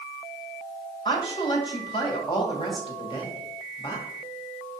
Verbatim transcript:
I shall let you play all the rest of the day. Bye.